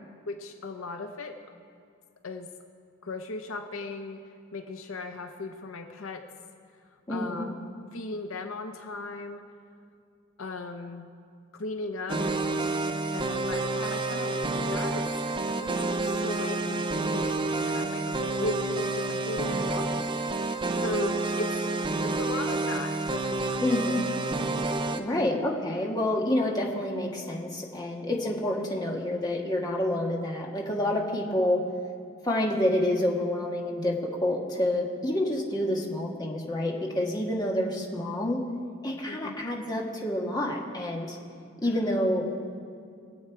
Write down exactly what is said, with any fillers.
which a lot of it is grocery shopping, making sure I have food for my pets, um, feeding them on time, um, cleaning up. And like, Right, okay. Well, you know, it definitely makes sense. And it's important to note here that you're not alone in that. Like a lot of people find that it is overwhelming and difficult to even just do the small things, right? Because even though they're small, it kind of adds up to a lot. And even though